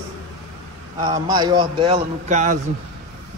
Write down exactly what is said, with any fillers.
A maior dela, no caso,